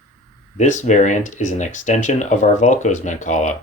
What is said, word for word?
This variant is an extension of our Vel'Koz Mancala.